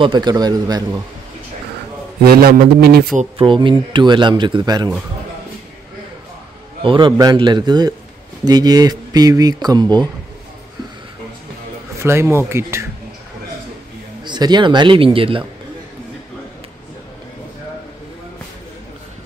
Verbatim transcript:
பேக்கோட வருது பாருங்க. இதெல்லாம் வந்து mini four bro mini two எல்லாம் இருக்குது பாருங்க. ஒவ்வொரு பிராண்டில் இருக்குது. ஜிஜிஎஃப் பிவி கம்போ ஃப்ளைமோ கிட் சரியான மேலே விங்க எல்லாம்.